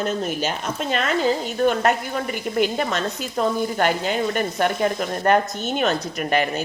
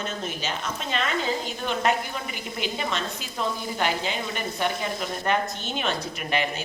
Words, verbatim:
അങ്ങനെയൊന്നുമില്ല. അപ്പം ഞാൻ ഇത് ഉണ്ടാക്കിക്കൊണ്ടിരിക്കുമ്പോൾ എൻ്റെ മനസ്സിൽ തോന്നിയൊരു കാര്യം, ഞാൻ ഇവിടെ നിസ്സാറിക്കാട് പറഞ്ഞത് ആ ചീനി വാങ്ങിച്ചിട്ടുണ്ടായിരുന്നു.